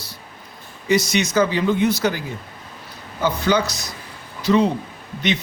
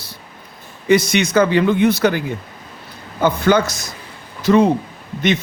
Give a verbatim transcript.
इस चीज़ का भी हम लोग यूज़ करेंगे। A flux through the